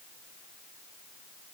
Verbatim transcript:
(no speech)